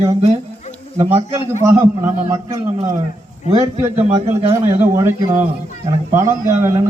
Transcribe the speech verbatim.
வந்து இந்த மக்களுக்கு பாவம், நம்ம மக்கள் நம்மளை உயர்த்தி வச்ச மக்களுக்காக நான் ஏதோ உழைக்கணும், எனக்கு பணம் தேவையில்லைன்னு